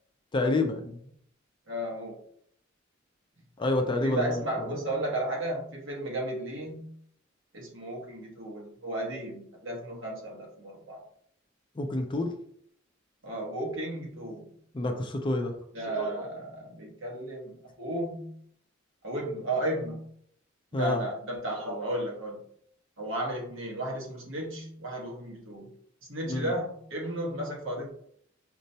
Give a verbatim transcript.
تقريبا. اه. ايوه في، تقريبا لا اسمع، عارفه. بص اقول لك على حاجه، في فيلم جامد ليه اسمه ووكينج تول، هو قديم هتلاقيه ألفين وخمسة ولا ألفين وأربعة. ممكن تقول. اه، ووكينج تول. ده قصته ايه ده؟ ده بيتكلم اخوه او ابنه، اه ابنه. لا اه. لا، ده بتاع اخوه، هقول لك هقول لك هو عامل اتنين، واحد اسمه سنيتش، واحد ووكينج تول. سنيتش امم. ده ابنه اتمسك في قضيه